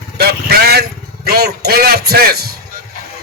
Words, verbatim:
the plant door collapses.